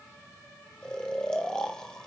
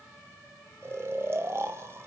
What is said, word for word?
(no speech)